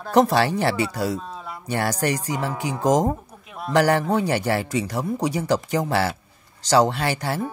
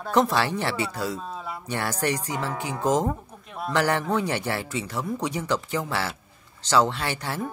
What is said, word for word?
Không phải nhà biệt thự, nhà xây xi măng kiên cố, mà là ngôi nhà dài truyền thống của dân tộc Chau Mạ. Sau hai tháng